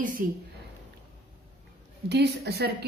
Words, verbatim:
This circuit